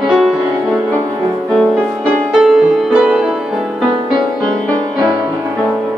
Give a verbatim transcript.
(no speech)